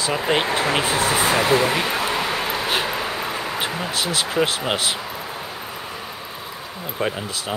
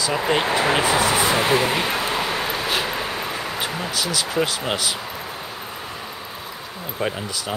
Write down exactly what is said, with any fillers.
Saturday, twenty-fifth of February. Two months since Christmas. I don't quite understand.